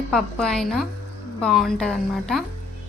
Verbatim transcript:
పప్పు అయినా బాగుంటుంది అన్నమాట.